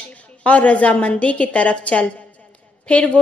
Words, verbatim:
और रजामंदी की तरफ चल। फिर वो